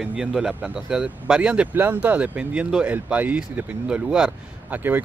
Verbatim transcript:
dependiendo de la planta. O sea, varían de planta dependiendo el país y dependiendo del lugar. ¿A qué voy